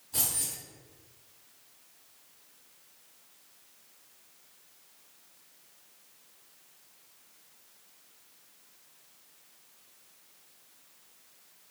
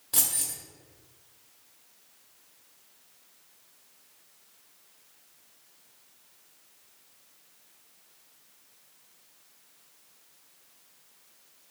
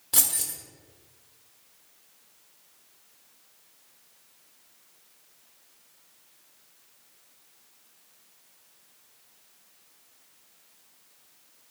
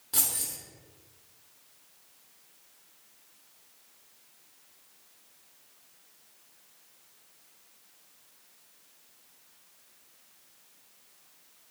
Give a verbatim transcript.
(no speech)